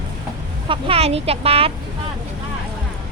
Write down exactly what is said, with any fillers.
ผักพายนี่จากบาท